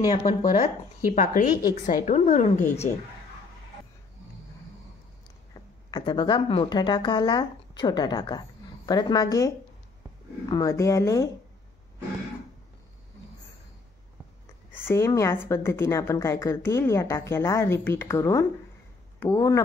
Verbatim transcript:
आपण परत ही पाकळी एक साइडून भरून घ्यायची। आता बघा मोठा टाका आला, छोटा टाका, परत मागे मध्ये आले, सेम याच पद्धतीने आपण काय करतील या टाक्याला रिपीट करून पूर्ण